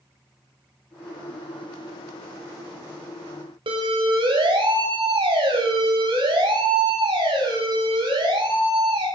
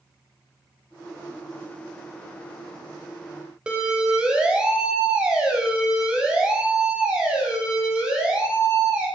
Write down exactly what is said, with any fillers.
(no speech)